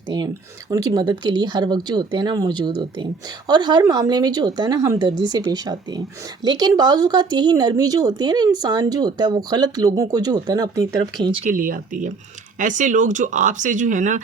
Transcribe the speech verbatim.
हैं, उनकी मदद के लिए हर वक्त जो होते हैं ना मौजूद होते हैं और हर मामले में जो होता है ना हमदर्दी से पेश आते हैं। लेकिन बाज़ औक़ात यही नरमी जो होती है ना इंसान जो होता है वो गलत लोगों को जो होता है ना अपनी तरफ खींच के ले आती है। ऐसे लोग जो आपसे जो है ना